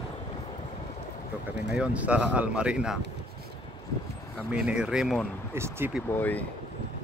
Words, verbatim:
Ito kami ngayon sa Almarina. Kami ni Raymond, S G P Boy.